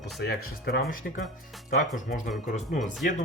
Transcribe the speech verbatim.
корпуса як шестирамочника. Також можна використовувати, ну, з'єднувати